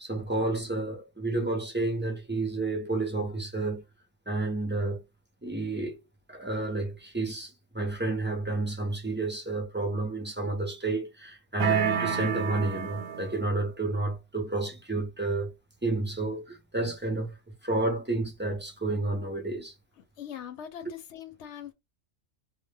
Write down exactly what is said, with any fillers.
some calls, uh, video calls saying that he's a police officer, and uh, he uh, like his my friend have done some serious uh, problem in some other state, and I need to send the money, you know, like in order to not to prosecute uh, him. So that's kind of fraud things that's going on nowadays. Yeah, but at the same time,